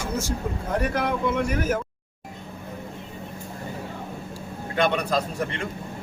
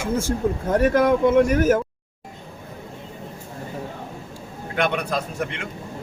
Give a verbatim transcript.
simple కార్యకలాపాలు అనేవి పిఠాపురం శాసనసభ్యులు